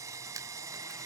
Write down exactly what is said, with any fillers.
(no speech)